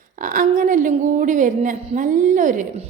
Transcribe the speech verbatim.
അങ്ങനെ എല്ലാം കൂടി വരുന്ന നല്ലൊരു